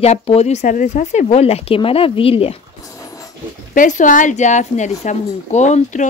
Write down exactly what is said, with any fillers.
Ya puede usar de esas cebolas, qué maravilla. Pessoal, ya finalizamos un control.